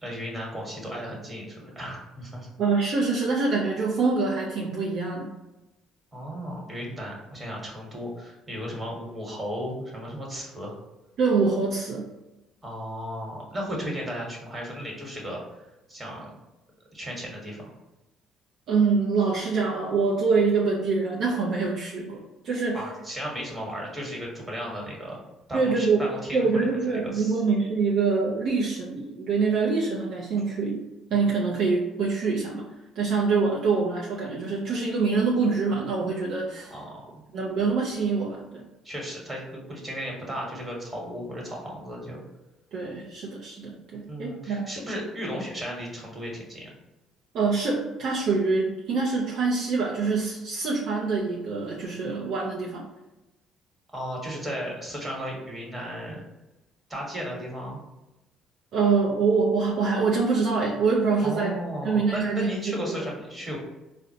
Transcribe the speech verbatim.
呃，云南、广西都挨得很近，是不是？嗯，是是是，但是感觉就风格还挺不一样的。哦，云南，我想想，成都有个什么武侯什么什么祠。对，武侯祠。哦，那会推荐大家去吗？还是说那里就是个想圈钱的地方？嗯，老实讲啊，我作为一个本地人，但我没有去过。就是啊，其实没什么玩儿的，就是一个诸葛亮的那个大对对对，墓室、大墓对，我觉得就厅或者是一个是如果祠。你是一个历史迷，你对那段历史很感兴趣，那你可能可以会去一下嘛。但像对我对我们来说，感觉就是就是一个名人的故居嘛，那我会觉得哦，那没有那么吸引我吧。对确实，它估计景点也不大，就是个草屋或者草房子就。对，是的，是的，对。嗯，诶，那是不是玉龙雪山离成都也挺近啊？呃，是它属于应该是川西吧，就是四四川的一个就是湾的地方。哦，就是在四川和云南搭界的地方。呃，我我我我还我真不知道哎，我也不知道是在跟云哦，南那那您去过四川？去